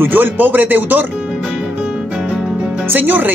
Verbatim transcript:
¿Huyó el pobre deudor? Señor rey,